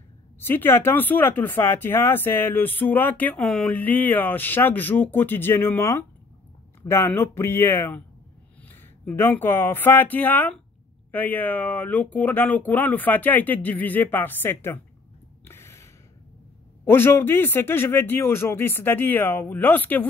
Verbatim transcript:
Si tu attends Souratul Fatiha, c'est le sourate qu'on lit chaque jour quotidiennement dans nos prières. Donc, euh, Fatiha, euh, le, dans le Coran, le Fatiha a été divisé par sept. Aujourd'hui, ce que je vais dire aujourd'hui, c'est-à-dire, lorsque vous